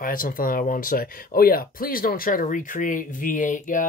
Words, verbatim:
I had something I wanted to say. Oh, yeah, please don't try to recreate V eight, guys.